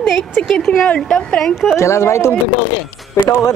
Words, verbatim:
देख चुकी थी मैं उल्टा प्रैंक हो। कैलाश भाई तुम पिटोगे पिटोगे